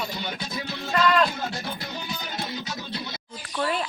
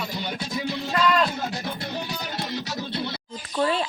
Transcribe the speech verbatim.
করে